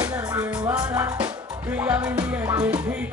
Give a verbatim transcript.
Now you wanna be on the